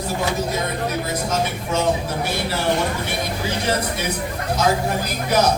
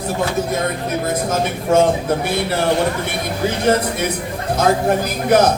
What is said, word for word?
Surrounding the earth flavors coming from the main, uh, one of the main ingredients is our kalinga.